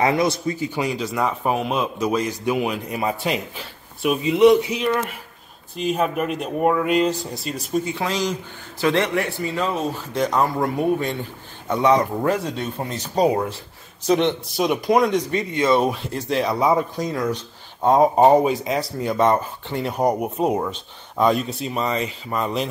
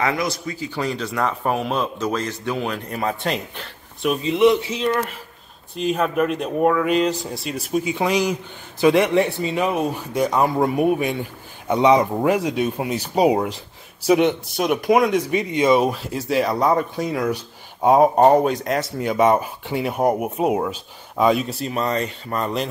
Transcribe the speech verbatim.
I know Squeaky Clean does not foam up the way it's doing in my tank. So if you look here, see how dirty that water is, and see the Squeaky Clean? So that lets me know that I'm removing a lot of residue from these floors. So the so the point of this video is that a lot of cleaners all, always ask me about cleaning hardwood floors. Uh, you can see my my Lynn